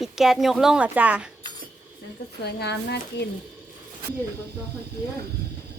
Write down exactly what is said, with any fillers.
ปิดแก๊สยกลงละจ้ามันก็สวยงามน่ากินยืนบนโต๊ะคนเดียว